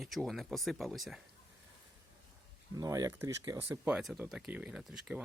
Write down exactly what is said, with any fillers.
Нічого не посипалося. Ну, а як трішки осипається, то такий вигляд трішки